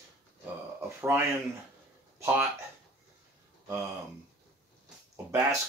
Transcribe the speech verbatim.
uh, a frying pot, um, a basket.